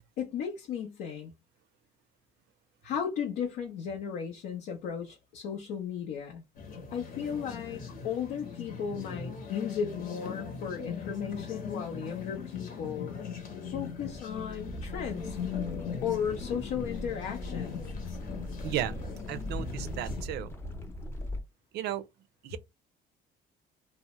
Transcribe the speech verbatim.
It makes me think, how do different generations approach social media? I feel like older people might use it more for information while younger people focus on trends or social interaction. Yeah, I've noticed that too. You know, y-